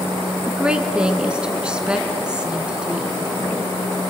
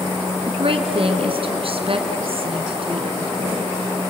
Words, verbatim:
The great thing is to expect the same thing.